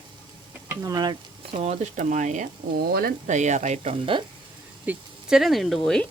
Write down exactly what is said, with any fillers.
നമ്മളെ സ്വാദിഷ്ടമായ ഓലൻ തയ്യാറായിട്ടുണ്ട്. ഇച്ചിരി നീണ്ടുപോയി,